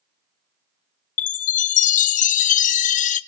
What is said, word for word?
(no speech)